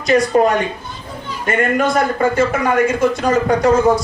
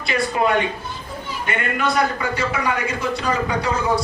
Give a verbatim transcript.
చేసుకోవాలి. నేను ఎన్నోసార్లు ప్రతి ఒక్కరు నా దగ్గరికి వచ్చిన వాళ్ళు ప్రతి ఒక్కరికి